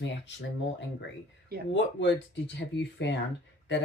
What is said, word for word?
me actually more angry. Yeah. What words did have you found